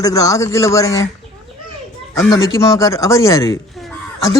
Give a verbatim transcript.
இருக்கிற ஆக கீழே பாருங்க, அந்த மிக்கி மாமா கார் அவர் யாரு? அது